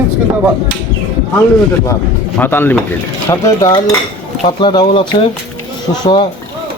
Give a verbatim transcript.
কিন্তু আনলিমিটেড ভাত ভাত আনলিমিটেড সাথে ডাল পাতলা ডাউল আছে শসা